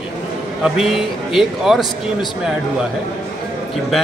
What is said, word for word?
अभी एक और स्कीम इसमें ऐड हुआ है कि बैंक